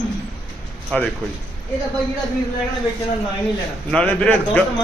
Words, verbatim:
ਆ ਦੇਖੋ ਜੀ, ਇਹ ਤਾਂ ਬਾਈ ਜਿਹੜਾ ਖਰੀਦ ਲੈਣਾ ਵੇਚਣਾ ਨਾ ਹੀ ਨਹੀਂ ਲੈਣਾ ਨਾਲੇ ਵੀਰੇ